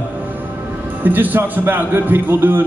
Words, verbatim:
It just talks about good people doing